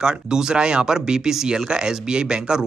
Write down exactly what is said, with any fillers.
Card. दूसरा है यहाँ पर बीपीसीएल का, एसबीआई बैंक का